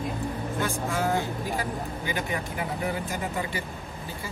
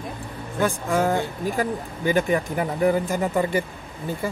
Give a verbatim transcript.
Mas, uh, ini kan beda keyakinan. Ada rencana target nikah